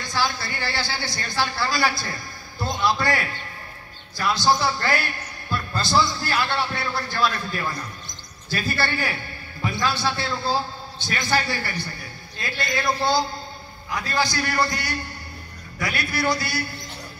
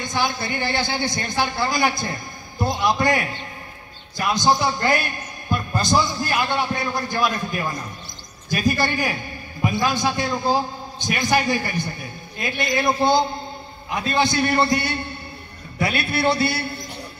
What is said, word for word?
છેડછાડ કરી રહ્યા છે અને છેડછાડ કરવાના જ છે. તો આપણે ચારસો તો ગઈ પણ બસોથી આગળ આપણે એ લોકોને જવા નથી દેવાના, જેથી કરીને બંધારણ સાથે એ લોકો છેડછાડ નહીં કરી શકે. એટલે એ લોકો આદિવાસી વિરોધી, દલિત વિરોધી,